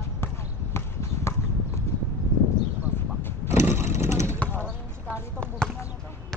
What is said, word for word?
Parang yung si Kari itong buhok na.